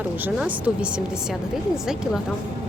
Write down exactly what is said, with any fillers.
Морожена сто вісімдесят гривень за кілограм.